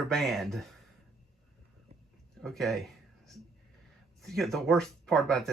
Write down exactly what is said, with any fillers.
band. Okay. The worst part about this